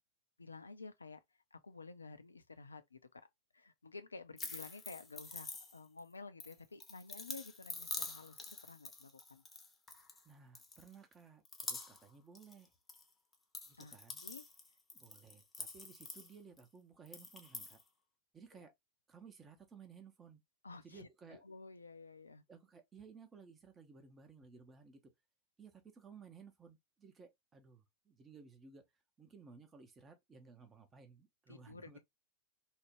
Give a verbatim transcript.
bilang aja kayak, "Aku boleh nggak hari ini istirahat?" Gitu, Kak. Mungkin kayak ber bilangnya kayak nggak usah, eee, ngomel gitu ya, tapi nanya aja gitu, nanya secara halus. Itu pernah nggak dilakukan? Nah, pernah, Kak. Terus katanya boleh, gitu kan. Tapi Boleh, tapi di situ dia lihat aku buka handphone kan, Kak. Jadi kayak, "Kamu istirahat atau main handphone?" oh Jadi aku gitu, kayak iya iya iya. aku kayak, "Iya ini aku lagi istirahat, lagi baring-baring, lagi rebahan," gitu. "Iya tapi itu kamu main handphone." Jadi kayak, aduh, jadi nggak bisa juga. Mungkin maunya kalau istirahat ya nggak ngapa-ngapain, rebahan Tidur doang. gitu.